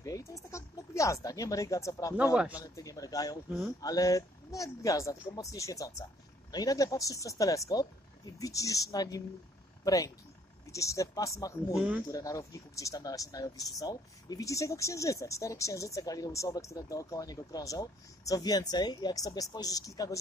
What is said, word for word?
I to jest taka no, gwiazda, nie mryga co prawda, no planety nie mrygają, mhm. ale no, jak gwiazda, tylko mocniej świecąca. No i nagle patrzysz przez teleskop i widzisz na nim pręgi. Widzisz te pasma chmur, mhm. które na równiku gdzieś tam na, na Jowiszu są i widzisz jego księżyce, cztery księżyce galileuszowe, które dookoła niego krążą. Co więcej, jak sobie spojrzysz kilka godzin